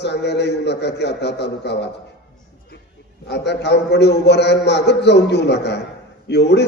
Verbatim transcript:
सांगायला येऊ नका की आता तालुका वाचला, आता ठामपणे उभं राहायला मागच जाऊन देऊ नका एवढी